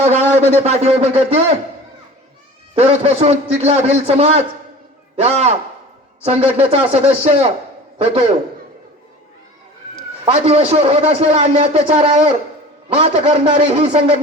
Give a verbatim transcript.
गावामध्ये पाठी ओपन करते तेव्हापासून तिथला भिल समाज या संघटनेचा सदस्य होतो. आदिवासीवर होत असलेल्या अन्याय अत्याचारावर मात करणारी ही संघटना